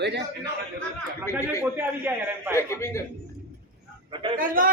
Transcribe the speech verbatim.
પોતે આવી ગયા યાર એમ